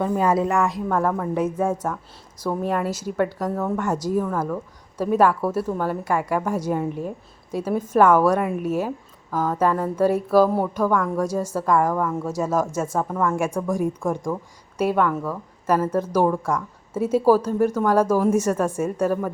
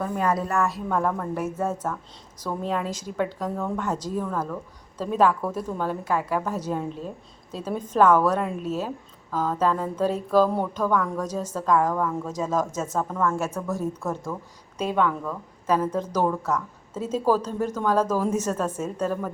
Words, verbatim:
पण मिळालेला आहे मला मंडईत जायचा. सो मी आणि श्री पटकन जाऊन भाजी घेऊन आलो. तर मी दाखवते तुम्हाला मी काय काय भाजी आणली आहे. तर इथं मी फ्लावर आणली आहे, त्यानंतर एक मोठं वांगं जे असतं काळं वांगं ज्याला ज्याचं आपण वांग्याचं भरीत करतो ते वांगं, त्यानंतर दोडका. तर इथे कोथिंबीर तुम्हाला दोन दिसत असेल तर